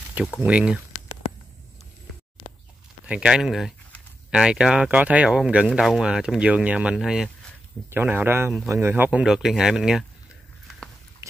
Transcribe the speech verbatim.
Chục còn nguyên nha. Thêm cái nữa người. Ai có có thấy ổ ong gừng ở đâu mà trong vườn nhà mình hay chỗ nào đó mọi người hốt không được liên hệ mình nha.